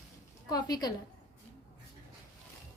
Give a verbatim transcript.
coffee colour,